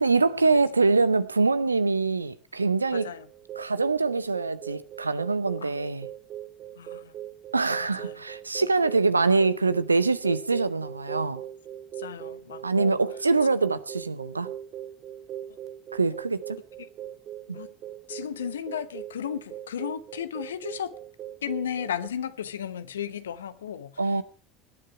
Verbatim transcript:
근데 이렇게 되려면 부모님이 굉장히 맞아요. 가정적이셔야지 가능한 건데 아, 맞아요. 시간을 되게 많이 그래도 내실 수 있으셨나 봐요. 맞아요. 막, 아니면 억지로라도 맞추신 건가? 그게 크겠죠? 이게 뭐 지금 든 생각이 그런 부- 그렇게도 해주셨겠네라는 생각도 지금은 들기도 하고 어,